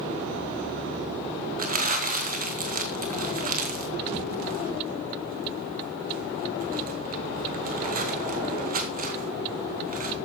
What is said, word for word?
(no speech)